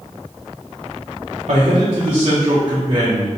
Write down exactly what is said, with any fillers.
I headed to the central companion.